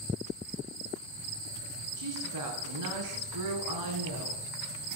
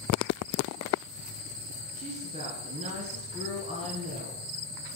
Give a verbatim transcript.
She's about the nicest girl I know.